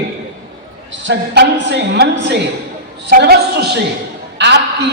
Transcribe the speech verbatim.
तन से, मन से, सर्वस्व से आपकी